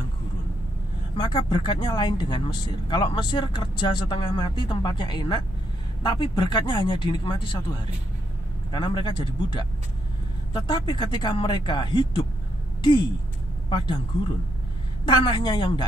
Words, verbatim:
gurun. Maka berkatnya lain dengan Mesir. Kalau Mesir kerja setengah mati, tempatnya enak, tapi berkatnya hanya dinikmati satu hari karena mereka jadi budak. Tetapi ketika mereka hidup di padang gurun, tanahnya yang tidak